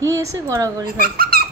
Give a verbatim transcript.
কি এসে গড়াগড়ি খাচ্ছে।